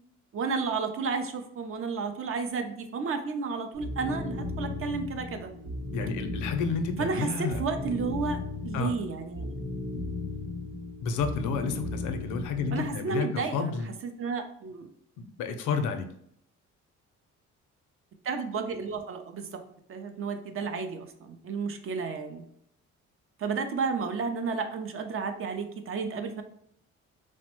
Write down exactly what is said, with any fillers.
وأنا اللي على طول عايزة أشوفهم وأنا اللي على طول عايزة أدّي، فهُم عارفين إن على طول أنا اللي هادخل أتكلّم كده، كده. يعني ال الحاجة اللي أنتِ فأنا حسّيت في بتعمليها وقت اللي هو آه. ليه يعني بالضبط، اللي هو لسه كنت هاسألِك، اللي هو الحاجة اللي أنتِ فأنا حسّيت إن أنا بتعمليها متضايقة، كفضل حسّيت إن أنا م بقت فرض عليكِ. اتاخدت بوجه اللي هو خلا بالضبط، اتاخدت إن هو أنتِ ده العادي أصلًا، إيه المشكلة يعني؟ فبدأت بقى لمّا أقول لها إن أنا لأ، مش قادرة أعدّي عليكِ، تعالي نتقابل ف